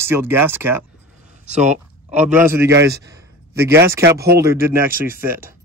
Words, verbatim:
sealed gas cap. So I'll be honest with you guys, the gas cap holder didn't actually fit.